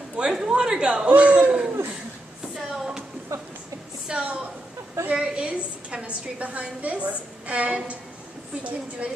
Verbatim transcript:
Where's the water go? so, so there is chemistry behind this, and we can do it